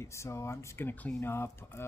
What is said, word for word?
So I'm just gonna clean up. Uh,